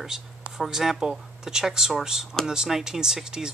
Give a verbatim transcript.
For example, the check source on this nineteen sixties